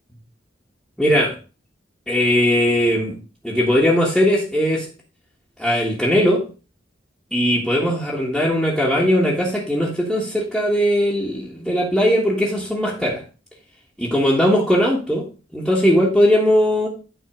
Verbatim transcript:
Mira, eh, lo que podríamos hacer es, es al Canelo y podemos arrendar una cabaña o una casa que no esté tan cerca del- de la playa porque esas son más caras. Y como andamos con auto, entonces igual podríamos